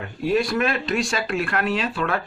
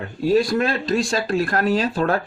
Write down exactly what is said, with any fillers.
ये इसमें tree sect लिखा नहीं है, थोड़ा